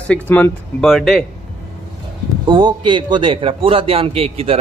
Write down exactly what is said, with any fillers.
Six month birthday, वो cake को देख रहा, पूरा ध्यान केक की तरफ।